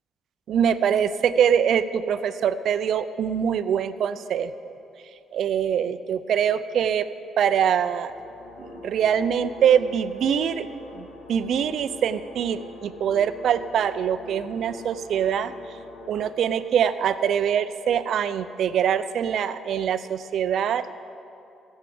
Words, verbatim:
Me parece que eh, tu profesor te dio un muy buen consejo. Eh, yo creo que para realmente vivir, vivir y sentir y poder palpar lo que es una sociedad, uno tiene que atreverse a integrarse en la, en la sociedad